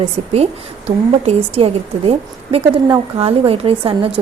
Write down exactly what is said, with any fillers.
Recipe ತುಂಬ ಟೇಸ್ಟಿಯಾಗಿರ್ತದೆ. ಬೇಕಾದರೆ ನಾವು ಖಾಲಿ ವೈಟ್ ರೈಸ್ ಅನ್ನ